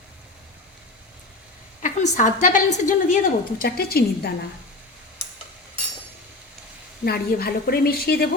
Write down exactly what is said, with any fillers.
এখন স্বাদটা ব্যালেন্সের জন্য দিয়ে দেবো দু চারটে চিনির দানা, নাড়িয়ে ভালো করে মিশিয়ে দেবো।